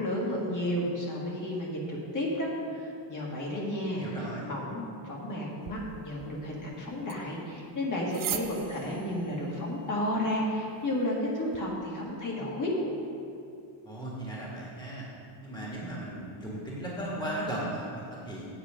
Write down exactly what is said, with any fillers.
Lớn hơn nhiều so với khi mà nhìn trực tiếp đó. Nhờ vậy đó nha, Hiểu rồi. bỏng võng mạc mắt dần được hình ảnh phóng đại, nên bạn sẽ thấy vật thể như là được phóng to ra, dù là kích thước thật thì không thay đổi. Ồ, thì ra là vậy ha. Nhưng mà nếu mà mình dùng kính lúp á, quá gần mà mình phát hiện